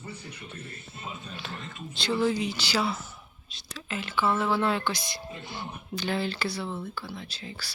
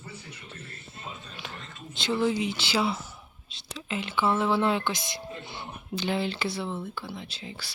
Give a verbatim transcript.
Чоловіча. Елька, але вона якось для Ельки завелика, наче ікс.